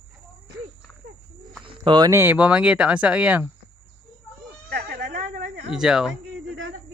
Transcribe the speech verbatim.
Oh ni, buah manggil tak masak yang. Tak, kat dalam ada banyak. Hijau.